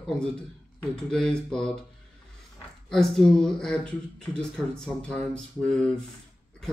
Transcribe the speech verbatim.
on the uh, two days, but I still had to, to discard it sometimes with